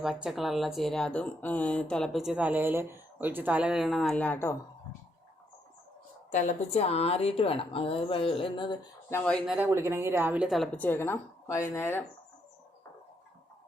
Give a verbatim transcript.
പച്ച കളറുള്ള ചീര, അതും തിളപ്പിച്ച് തലയിൽ ഒഴിച്ച് തല കഴുകണ നല്ല കേട്ടോ. തിളപ്പിച്ച് ആറിയിട്ട് വേണം, അതായത് വെള്ളം ഇന്നത് ഞാൻ വൈകുന്നേരം കുളിക്കണമെങ്കിൽ രാവിലെ തിളപ്പിച്ച് വെക്കണം, വൈകുന്നേരം